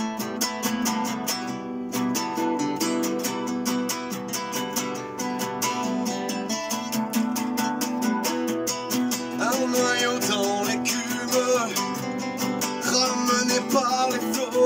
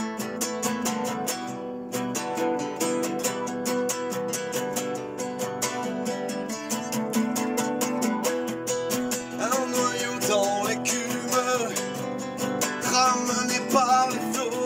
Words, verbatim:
Un noyau dans l'écume, ramené par les flots.